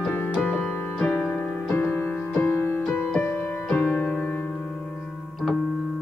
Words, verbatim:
(no speech)